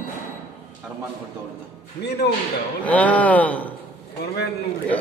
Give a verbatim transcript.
Arman betul itu. Minum dah. Ah. Permen